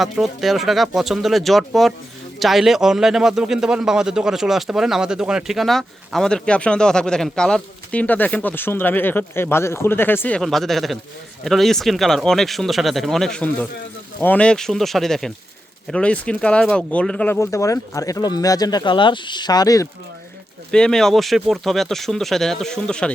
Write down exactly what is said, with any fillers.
মাত্র তেরোশো টাকা। পছন্দ হলে জটপট চাইলে অনলাইনের মাধ্যমে কিনতে পারেন বা আমাদের দোকানে চলে আসতে পারেন। আমাদের দোকানের ঠিকানা আমাদের ক্যাপশনে দেওয়া থাকবে। দেখেন কালার তিনটা দেখেন কত সুন্দর, আমি এখন ভাজে খুলে দেখাইছি, এখন ভাজে দেখে দেখেন এটা হলো স্কিন কালার, অনেক সুন্দর শাড়ি দেখেন, অনেক সুন্দর অনেক সুন্দর শাড়ি দেখেন। এটা হলো স্কিন কালার বা গোল্ডেন কালার বলতে পারেন। আর এটা হলো ম্যাজেন্টা কালার। শাড়ির প্রেমে অবশ্যই পড়তে হবে, এত সুন্দর শাড়ি, এত সুন্দর শাড়ি।